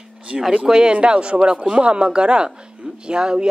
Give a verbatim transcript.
ariko yenda ushobora kumuhamagara ya